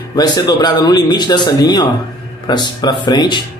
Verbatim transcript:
vai ser dobrada no limite dessa linha, ó, pra, pra frente.